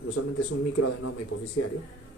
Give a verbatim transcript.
usualmente es un microadenoma hipoficiario,